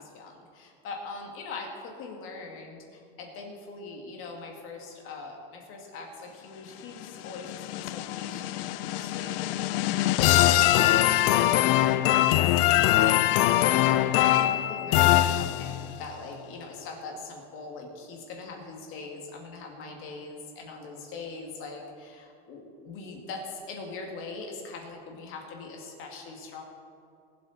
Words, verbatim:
was young. But, um, you know, I quickly learned, and thankfully, you know, my first, uh, my first ex, like, he was, he's always been so that, like, you know, it's not that simple. Like, he's gonna have his days, I'm gonna have my days, and on those days, like, w- we, that's in a weird way, it's kind of like when we have to be especially strong